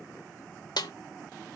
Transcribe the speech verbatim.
(no speech)